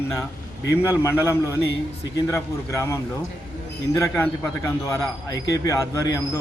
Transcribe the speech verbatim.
భీమ్గల్ మండలంలోని సికింద్రాపూర్ గ్రామంలో ఇందిరాక్రాంతి పథకం ద్వారా ఐకేపీ ఆధ్వర్యంలో